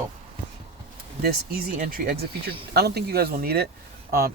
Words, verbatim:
this easy entry exit feature, I don't think you guys will need it. Um,